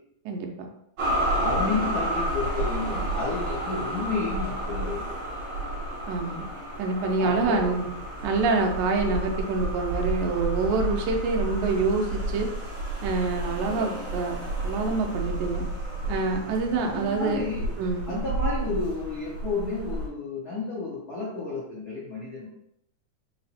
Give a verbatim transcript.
கண்டிப்பா. அதையும் தாண்டி கொடுக்க வேண்டும். அது வந்து உண்மையும் சொல்ல வேண்டும். ஆமா. கண்டிப்பா. நீங்க அழகா நல்லா காய நகர்த்தி கொண்டு போற மாரி ஒரு ஒவ்வொரு விஷயத்தையும் ரொம்ப யோசிச்சு அ அழகா அ பிரமாதமா பண்ணிட்டீங்க. அ அதுதான் அந்த அதாவது மாரி ம். அந்த மாரி ஒரு ஒரு எப்பவுமே ஒரு நல்ல ஒரு பழக்கவழக்கங்களை மனிதன்